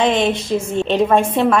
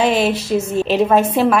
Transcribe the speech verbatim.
êxtase, ele vai ser mais